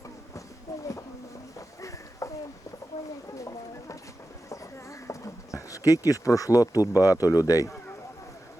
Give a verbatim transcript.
Скільки ж пройшло тут багато людей?